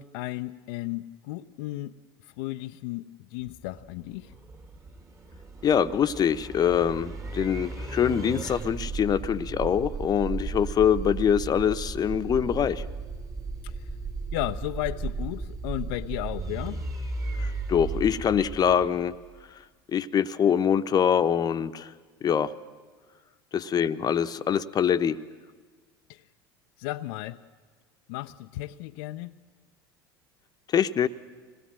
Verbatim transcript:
einen guten, fröhlichen Dienstag an dich. Ja, grüß dich. Ähm, den schönen Dienstag wünsche ich dir natürlich auch und ich hoffe, bei dir ist alles im grünen Bereich. Ja, so weit, so gut. Und bei dir auch, ja? Doch, ich kann nicht klagen. Ich bin froh und munter und ja, deswegen alles, alles Paletti. Sag mal, machst du Technik gerne? Technik.